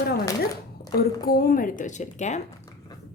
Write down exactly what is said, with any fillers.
அப்புறம் வந்து ஒரு கோம் எடுத்து வச்சுருக்கேன்.